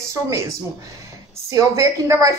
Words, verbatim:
isso mesmo. Se eu ver que ainda vai